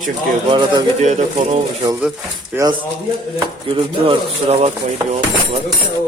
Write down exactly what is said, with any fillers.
Çünkü bu arada videoya da konu olmuş oldu. Biraz gürültü var, kusura bakmayın, yoğunluk var.